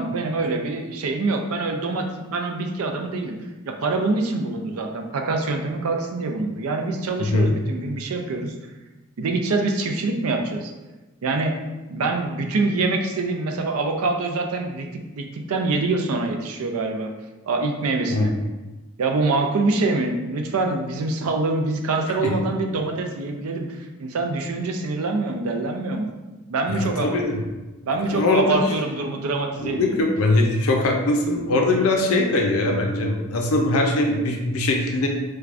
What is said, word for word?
Benim öyle bir şeyim yok. Ben öyle domates, ben öyle bitki adamı değilim. Ya para bunun için bulundu zaten. Takas yöntemi kalksın diye bulundu. Yani biz çalışıyoruz bütün gün, bir şey yapıyoruz. Bir de gideceğiz biz çiftçilik mi yapacağız? Yani ben bütün yemek istediğim, mesela avokado zaten diktik, diktikten yedi yıl sonra yetişiyor galiba. Aa, ilk meyvesini. Ya bu makul bir şey mi? Lütfen bizim sağlığım, biz kanser olmadan bir domates yiyebilelim. İnsan düşününce sinirlenmiyor mu, dellenmiyor mu? Ben mi çok abartıyorum? Ben mi çok abartıyorum durumu, dramatize ediyorum? Yok yok, bence çok haklısın. Orada biraz şey kayıyor ya bence. Aslında her şey bir, bir şekilde